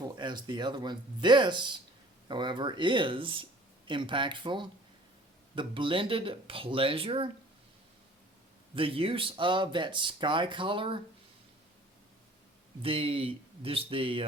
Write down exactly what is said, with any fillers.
as the other one. This, however, is impactful. The blended pleasure, the use of that sky color, the this the